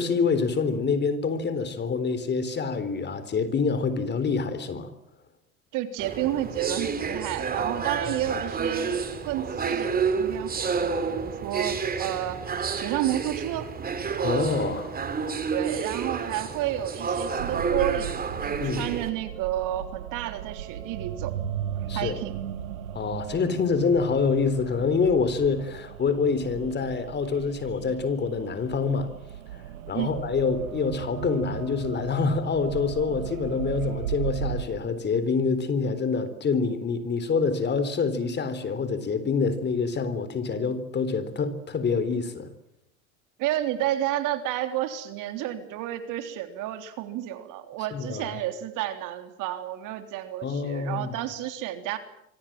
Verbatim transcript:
是意味着说你们那边冬天的时候那些下雨啊、结冰啊会比较厉害，是吗？就结冰会结得很厉害，然后当然也有一些更刺激的冰天活动，比如说呃水上摩托车，哦，对，然后还会有一些新的玻璃，穿着那个很大的在雪地里走 是。hiking。哦，这个听着真的好有意思。可能因为我是我我以前在澳洲之前，我在中国的南方嘛，然后后嗯。来又又朝更南，就是来到了澳洲，所以我基本都没有怎么见过下雪和结冰。就听起来真的，就你你你说的，只要涉及下雪或者结冰的那个项目，听起来就都觉得特特别有意思。没有你在加拿大待过十年之后，你就会对雪没有憧憬了。我之是吗？前也是在南方，我没有见过雪，然后哦，当时选加